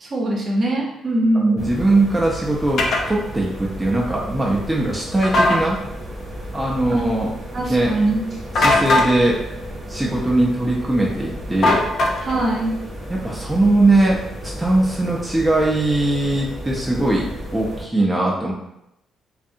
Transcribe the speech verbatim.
そうですよね。うんうん、自分から仕事を取っていくっていう、なんか、まあ、言ってみれば主体的なあの、ね、姿勢で仕事に取り組めていて、はい、やっぱそのねスタンスの違いってすごい大きいなと